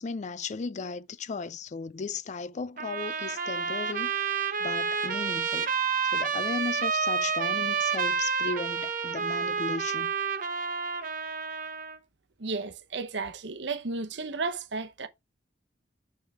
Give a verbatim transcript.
may naturally guide the choice. So, this type of power is temporary but meaningful. So, the awareness of such dynamics helps prevent the manipulation. Yes, exactly. Like mutual respect